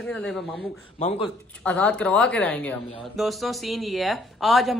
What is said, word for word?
मामू मामू को आजाद करवा के रहेंगे हम यार। दोस्तों सीन ये है, आज हम